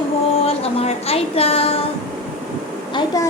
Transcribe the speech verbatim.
আমার আইটা আইটা